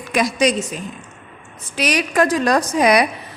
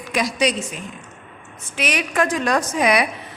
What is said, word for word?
कहते किसे हैं? स्टेट का जो लफ्ज़ है